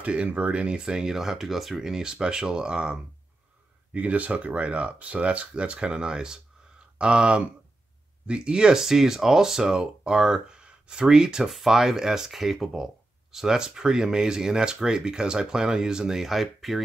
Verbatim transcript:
to invert anything. You don't have to go through any special, um, you can just hook it right up. So that's, that's kind of nice. Um, the E S Cs also are three to five S capable. So that's pretty amazing. And that's great because I plan on using the Hyperion